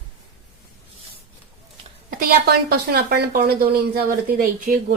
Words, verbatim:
आता या पॉइंट पासून आपण पावणे दोन इंचावरती द्यायची